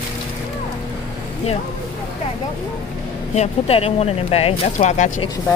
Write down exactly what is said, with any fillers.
Yeah. Yeah, put that in one of them bags. That's why I got you extra bag.